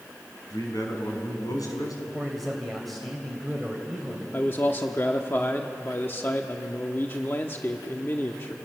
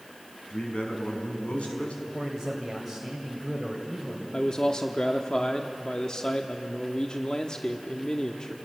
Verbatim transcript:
Read that on most of it. Or is of the outstanding good or evil? I was also gratified by the sight of the Norwegian landscape in miniature.